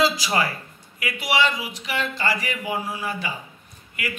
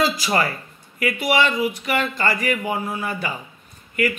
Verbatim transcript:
ছয় এতোয়া রোজকার কাজের বর্ণনা দাও।